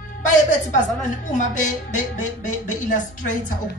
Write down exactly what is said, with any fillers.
baye bethi bazalwane uma be be be illustrator